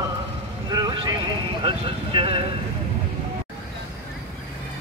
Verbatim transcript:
नृसिंहस्य